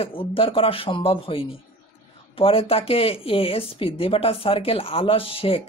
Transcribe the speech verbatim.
উদ্ধার করা সম্ভব হয়নি। পরে তাকে এএসপি দেবাটা সার্কেল আলস শেখ